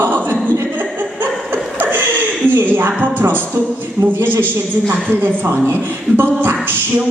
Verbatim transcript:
Nie, ja po prostu mówię, że siedzę na telefonie, bo tak się